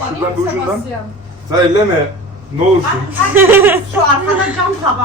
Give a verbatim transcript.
Ben bir ucundan. Sen elleme. Ne olursun. Şu arkada cam tabağı.